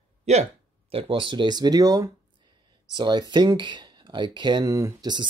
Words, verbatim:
yeah, that was today's video. So I think I can disassemble